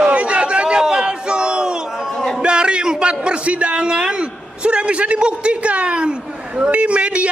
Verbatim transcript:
Ijazahnya palsu. Dari empat persidangan sudah bisa dibuktikan di media.